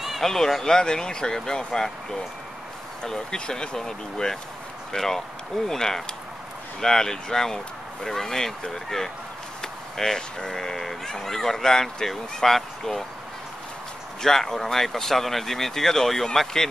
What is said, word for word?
Allora, la denuncia che abbiamo fatto, allora qui ce ne sono due, però una la leggiamo brevemente perché è eh, diciamo, riguardante un fatto già oramai passato nel dimenticatoio, ma che